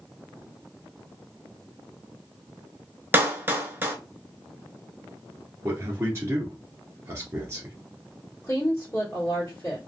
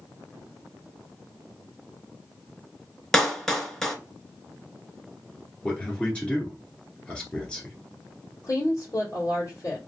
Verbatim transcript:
What have we to do? Asked Nancy. Clean and split a large fish.